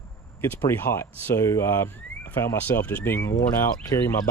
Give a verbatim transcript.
gets pretty hot. So uh, I found myself just being worn out carrying my